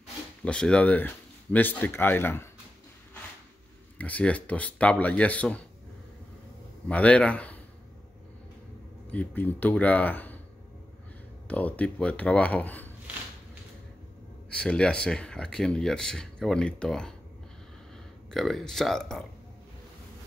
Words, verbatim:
la ciudad de Mystic Island. Así, esto es tabla, yeso, madera y pintura. Todo tipo de trabajo se le hace aquí en New Jersey. Qué bonito, qué belleza.